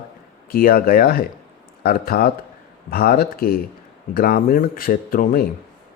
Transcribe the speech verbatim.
किया गया है, अर्थात भारत के ग्रामीण क्षेत्रों में